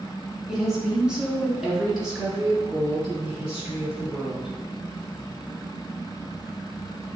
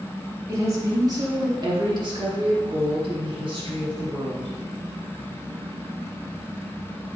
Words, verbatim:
It has been so with every discovery of gold in the history of the world.